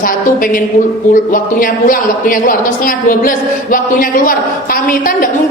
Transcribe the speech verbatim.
Satu pengen pul, pul, waktunya pulang, waktunya keluar, atau setengah dua belas waktunya keluar, pamitan tidak mungkin.